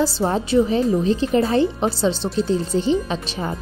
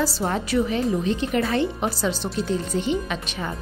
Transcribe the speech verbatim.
स्वाद जो है लोहे की कढ़ाई और सरसों के तेल से ही अच्छा आता है।